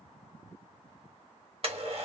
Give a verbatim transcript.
(no speech)